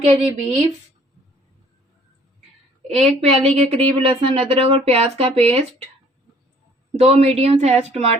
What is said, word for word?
के जी बीफ, एक प्याली के करीब लहसुन अदरक और प्याज का पेस्ट, दो मीडियम साइज टमाटर